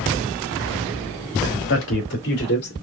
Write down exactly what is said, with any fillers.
That gave the fugitives